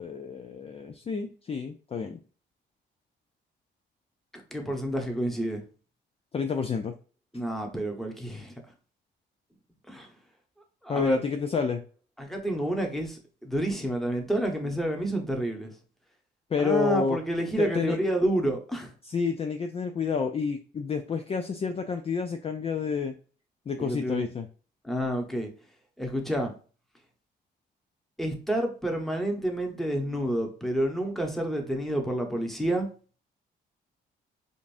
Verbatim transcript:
Eh, sí, sí, está bien. ¿Qué porcentaje coincide? Treinta por ciento. No, pero cualquiera. A A ver, ¿a ver, ti qué te sale? acá tengo una que es durísima también. Todas las que me salen a mí son terribles. Ah, porque Pero elegí te- la tení- categoría duro. sí, tenés que tener cuidado. Y después que hace cierta cantidad se cambia de, de De cosita, categoría. ¿viste? Ah, ok. Escuchá. Estar permanentemente desnudo, pero nunca ser detenido por la policía.